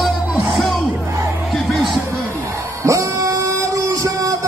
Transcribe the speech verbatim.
A emoção que vem chegando.